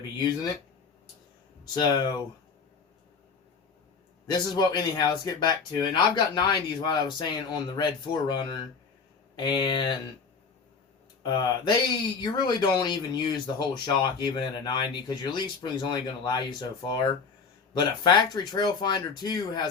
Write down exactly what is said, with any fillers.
be using it. So this is what, anyhow, let's get back to it. And I've got nineties, what I was saying, on the Red four runner. And uh, they, you really don't even use the whole shock even in a ninety, because your leaf spring is only going to allow you so far. But a factory Trail Finder two has